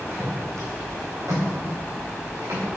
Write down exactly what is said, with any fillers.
(no speech)